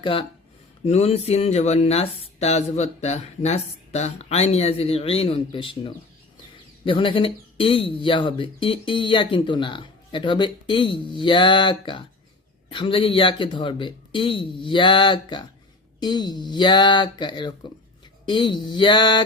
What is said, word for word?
ka nun sin jaba নাস্তা জবতা নাস্তা আইন ইয়াজিরি ঈনুন পেশন দেখুন এখানে ইয়া হবে ই ইয়া কিন্তু না এটা হবে ইয়াকা হামজাকে ইয়াকে ধরবে ইয়াকা ইয়াকা এরকম ইয়া